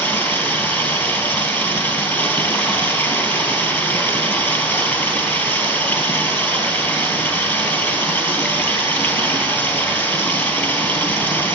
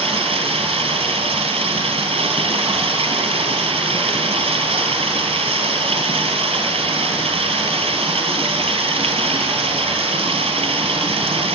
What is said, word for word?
(no speech)